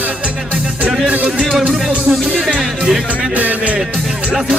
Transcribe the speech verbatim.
Ya viene contigo el grupo Sumime, directamente desde la ciudad.